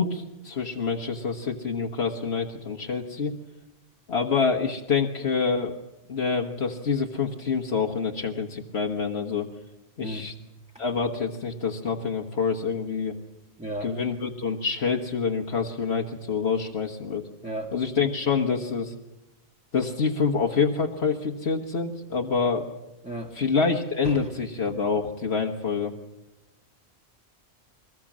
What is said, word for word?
zwischen Manchester City, Newcastle United und Chelsea. Aber ich denke, dass diese fünf Teams auch in der Champions League bleiben werden. Also ich mhm. erwarte jetzt nicht, dass Nottingham Forest irgendwie ja. gewinnen wird und Chelsea oder Newcastle United so rausschmeißen wird. Ja. Also ich denke schon, dass es, dass die fünf auf jeden Fall qualifiziert sind, aber ja. vielleicht ändert sich ja da auch die Reihenfolge.